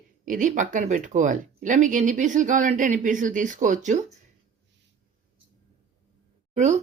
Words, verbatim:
ఇది పక్కన పెట్టుకోవాలి. ఇలా మీకు ఎన్ని పీసులు కావాలంటే ఎన్ని పీసులు తీసుకోవచ్చు. ఇప్పుడు